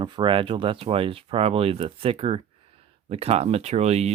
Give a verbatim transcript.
fragile. That's why it's probably the thicker the cotton material you